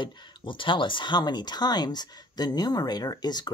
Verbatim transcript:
will tell us how many times the numerator is greater